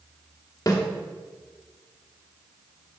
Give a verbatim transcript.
(no speech)